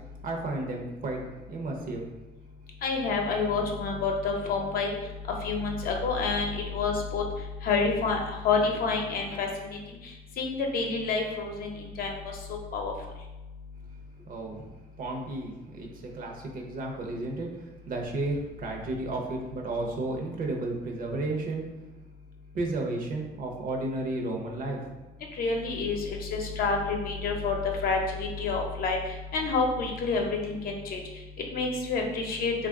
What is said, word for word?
I find them quite immersive. I have. I watched one about the vampire a few months ago, and it was both horrifi- horrifying and fascinating. Seeing the daily life frozen in time was so powerful. Oh, Pompeii, it's a classic example, isn't it? The sheer tragedy of it, but also incredible preservation, preservation of ordinary Roman life. It really is. It's a stark reminder for the fragility of life and how quickly everything can change. It makes you appreciate the